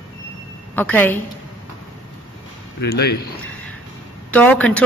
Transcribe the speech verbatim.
Okay. Relay. Door control.